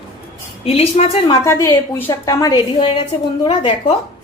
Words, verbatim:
ইলিশ মাছের মাথা দিয়ে পুঁই শাকটা আমার রেডি হয়ে গেছে বন্ধুরা, দেখো।